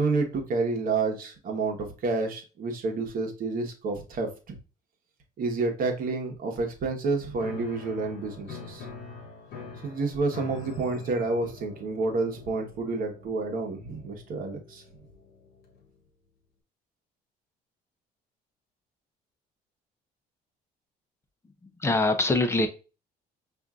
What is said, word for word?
No need to carry large amount of cash, which reduces the risk of theft. Easier tackling of expenses for individual and businesses. So these were some of the points that I was thinking. What else points would you like to add on, mister Alex? Yeah, absolutely.